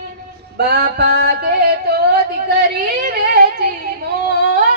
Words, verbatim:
બાપા દે તો દીકરી વેચી મો